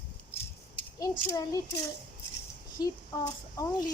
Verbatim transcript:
into a little heap of only